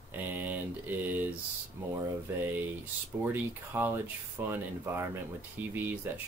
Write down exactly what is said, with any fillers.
and is more of a sporty college fun environment with T Vs that